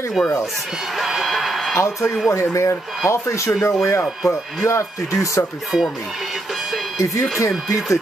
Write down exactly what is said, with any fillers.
anywhere else. I'll tell you what here, man. I'll face you No Way Out, but you have to do something for me. If you can beat the